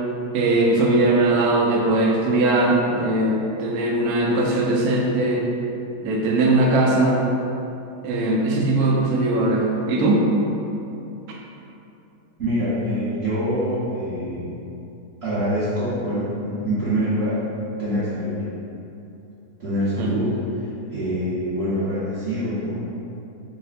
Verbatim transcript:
eh, mi familia me ha dado de poder estudiar, de tener una educación decente, de tener una casa, eh, ese tipo de cosas yo valoro. ¿Y tú? Mira, eh, yo eh, agradezco, bueno, en, en primer lugar, tener salud, tener salud, eh, bueno, haber nacido, ¿no?